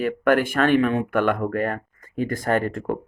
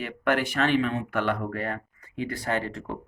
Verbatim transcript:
ये परेशानी में मुब्तला हो गया. He decided to go